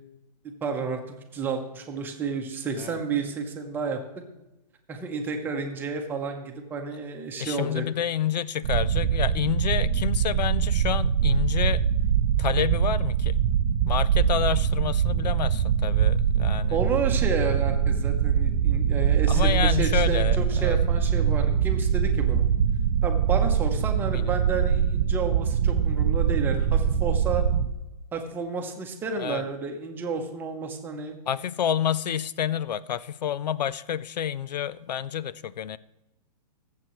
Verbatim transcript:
Paragrafta üç yüz altmış oldu, işte üç yüz seksen, bir yüz seksen daha yaptık. Hani tekrar inceye falan gidip hani E şey şimdi bir olacak. de ince çıkaracak. Ya ince kimse bence şu an ince talebi var mı ki? Market araştırmasını bilemezsin tabii yani. Onu şey herkes zaten in- e, Ama S yirmi beş yani şöyle işte çok şey evet. yapan şey bu. Hani kim istedi ki bunu? Ha, bana sorsan hani ben de hani ince olması çok umurumda değil. Yani hafif olsa hafif olmasını isterim, ben Evet. öyle ince olsun olmasın hani. Hafif olması istenir bak. Hafif olma başka bir şey. İnce bence de çok önemli.